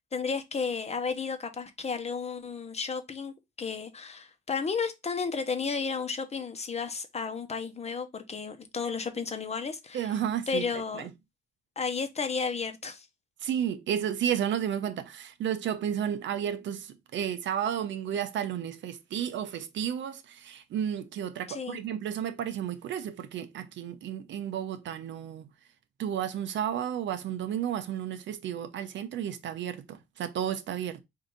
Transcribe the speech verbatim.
Tendrías que haber ido capaz que a algún shopping que para mí no es tan entretenido ir a un shopping si vas a un país nuevo porque todos los shoppings son iguales, Ajá, sí, tal pero cual. ahí estaría abierto. Sí, eso, sí, eso nos dimos cuenta. Los shoppings son abiertos eh, sábado, domingo y hasta lunes festi o festivos. Mm, ¿qué otra cosa? Por Sí, ejemplo, eso me pareció muy curioso porque aquí en, en, en Bogotá no, tú vas un sábado, vas un domingo, vas un lunes festivo al centro y está abierto. O sea, todo está abierto.